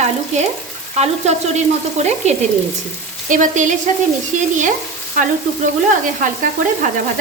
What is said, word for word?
আলুকে আলু চচ্চড়ির মতো করে কেটে নিয়েছি। এবার তেলের সাথে মিশিয়ে নিয়ে আলুর টুকরোগুলো আগে হালকা করে ভাজা ভাজা